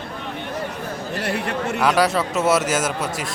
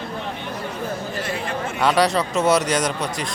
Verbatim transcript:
আঠাশ অক্টোবর দুই হাজার পঁচিশ।